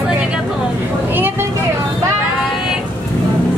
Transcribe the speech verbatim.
Ingat din kayo. Bye!